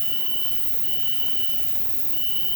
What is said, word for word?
(no speech)